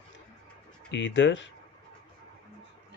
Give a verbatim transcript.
either